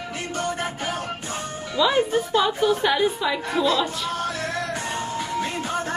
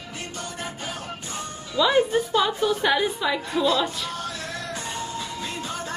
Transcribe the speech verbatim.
Why is this part so satisfying to watch?